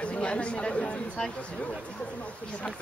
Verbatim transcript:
Wenn die anderen mir das ja zeigen.